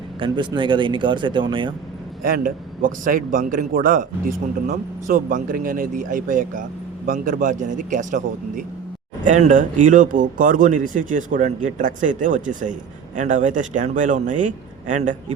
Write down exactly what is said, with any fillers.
కనిపిస్తున్నాయి కదా ఎన్ని కార్స్ అయితే ఉన్నాయో. అండ్ ఒక సైడ్ బంకరింగ్ కూడా తీసుకుంటున్నాం. సో బంకరింగ్ అనేది అయిపోయాక బంకర్ బార్జ్ అనేది క్యాస్ట్ ఆఫ్ అవుతుంది. అండ్ ఈలోపు కార్గోని రిసీవ్ చేసుకోవడానికి ట్రక్స్ అయితే వచ్చేసాయి అండ్ అవైతే స్టాండ్ బైలో ఉన్నాయి. అండ్